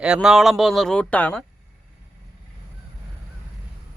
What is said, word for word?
എറണാകുളം പോകുന്ന റൂട്ടാണ്.